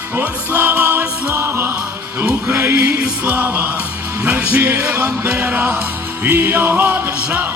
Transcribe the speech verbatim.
Ой, слава, ой, слава, Україні слава, наш є Бандера і його держава.